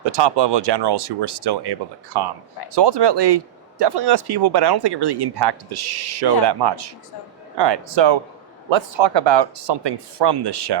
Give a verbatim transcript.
the top level generals who were still able to come. Right. So ultimately, definitely less people, but I don't think it really impacted the show yeah, that much. I think so. All right, so let's talk about something from the show.